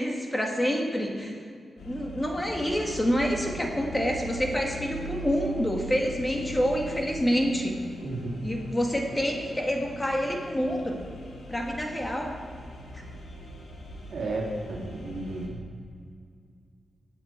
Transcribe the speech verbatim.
para sempre. Não é isso, não é isso que acontece. Você faz filho para o mundo, felizmente ou infelizmente. E você tem que educar ele para o mundo, para a vida real. É.